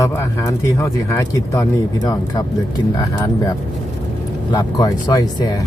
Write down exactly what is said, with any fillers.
ครับอาหารที่เฮาสิหากินตอนนี้พี่น้องครับเดี๋ยวกินอาหารแบบลาบก้อยซอยแซ่